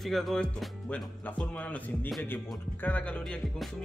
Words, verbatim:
significa todo esto? Bueno, la fórmula nos indica que por cada caloría que consumimos